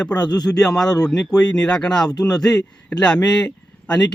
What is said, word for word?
પણ હજુ સુધી અમારા રોડની કોઈ નિરાકરણ આવતું નથી, એટલે અમે આની